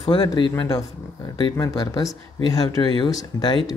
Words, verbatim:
For the treatment of uh, treatment purpose, we have to use diet